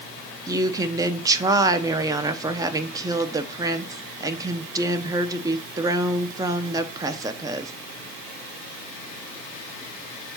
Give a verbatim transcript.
You can then try Mariana for having killed the prince and condemn her to be thrown from the precipice.